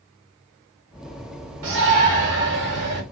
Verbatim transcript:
(no speech)